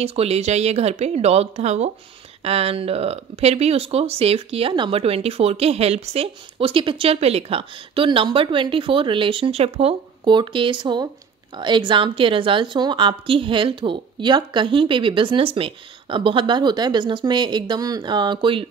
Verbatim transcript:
इसको ले जाइए घर पे, डॉग था वो, एंड uh, फिर भी उसको सेव किया नंबर ट्वेंटी फोर के हेल्प से, उसकी पिक्चर पे लिखा। तो नंबर ट्वेंटी फोर रिलेशनशिप हो, कोर्ट केस हो, एग्ज़ाम के रिजल्ट्स हो, आपकी हेल्थ हो, या कहीं पे भी बिजनेस में, बहुत बार होता है बिजनेस में एकदम uh, कोई